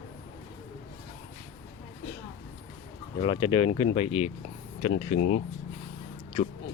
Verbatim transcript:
เดี๋ยวเราจะเดินขึ้นไปอีกจนถึงจุด